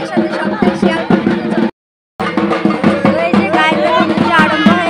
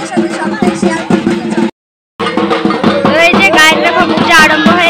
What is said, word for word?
সাথে সবটাই শেয়ার করতে চাই। তো এই যে গায়ের দেখো পূজা আরম্ভ হয়ে